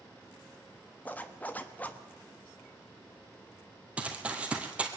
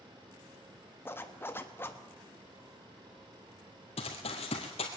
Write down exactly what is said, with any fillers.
(no speech)